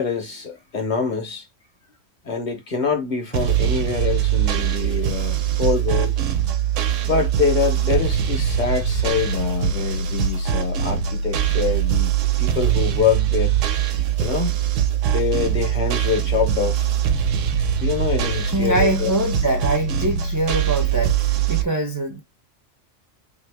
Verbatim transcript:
is enormous and it cannot be found anywhere else in the uh, whole world. But there are there is this sad side uh, where these uh, architecture, the people who work there, you know, they, their hands were chopped off. Do you know any history Mm, I about that? heard that. I did hear about that because uh,